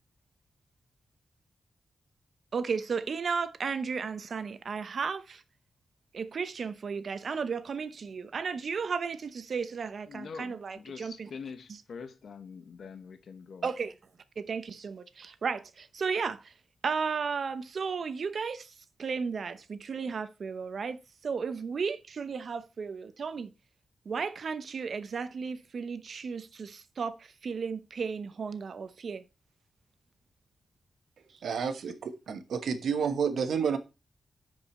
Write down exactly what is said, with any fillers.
Okay, so Enoch, Andrew, and Sunny, I have a question for you guys. Arnold, we are coming to you. Arnold, do you have anything to say so that I can no, kind of like just jump in? Finish first and then we can go. Okay. Okay, thank you so much. Right. So yeah. Um, so you guys claim that we truly have free will, right? So if we truly have free will, tell me, why can't you exactly freely choose to stop feeling pain, hunger, or fear? I have a, an, okay, do you want, does anyone